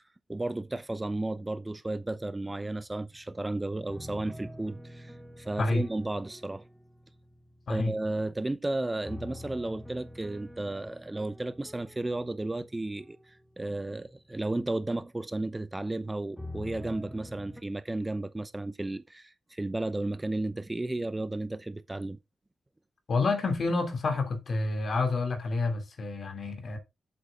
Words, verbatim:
وبرضه بتحفظ أنماط برضه شوية باترن معينة، سواء في الشطرنج أو أو سواء في الكود. ففيهم صحيح. من بعض الصراحة. صحيح. آه، طب انت انت مثلا لو قلت لك انت لو قلت لك مثلا في رياضة دلوقتي، آه، لو انت قدامك فرصة ان انت تتعلمها و- وهي جنبك مثلا في مكان جنبك مثلا في ال... في البلد او المكان اللي انت فيه، ايه هي الرياضة اللي انت تحب تتعلم؟ والله كان في نقطة صح كنت عاوز أقول لك عليها، بس يعني